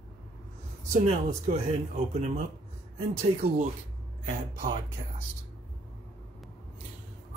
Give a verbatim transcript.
So now let's go ahead and open them up and take a look at Podcast.